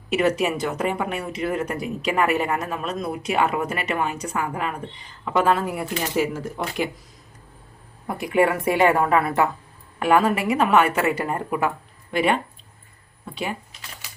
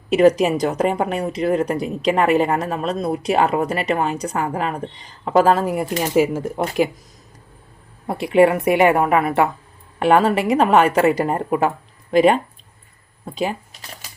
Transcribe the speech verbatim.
ഇരുപത്തി അഞ്ചോ അത്രയും പറഞ്ഞത് നൂറ്റി ഇരുപത് ഇരുപത്തഞ്ചോ എനിക്ക് തന്നെ അറിയില്ല, കാരണം നമ്മൾ നൂറ്റി അറുപതിനൊക്കെ വാങ്ങിച്ച സാധനമാണത്. അപ്പോൾ അതാണ് നിങ്ങൾക്ക് ഞാൻ തരുന്നത്. ഓക്കെ ഓക്കെ ക്ലിയറൻസ് സെയിൽ ആയതുകൊണ്ടാണ് കേട്ടോ, അല്ലാന്നുണ്ടെങ്കിൽ നമ്മൾ ആദ്യത്തെ റേറ്റ് തന്നെ ആയിരിക്കും കേട്ടോ വരിക. ഓക്കെ